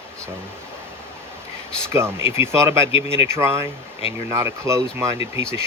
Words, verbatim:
So, scum, if you thought about giving it a try and you're not a closed-minded piece of shit,